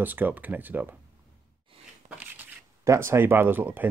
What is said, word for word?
scope connected up. That's how you buy those little pins.